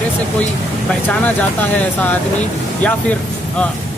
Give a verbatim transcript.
से कोई पहचाना जाता है ऐसा आदमी या फिर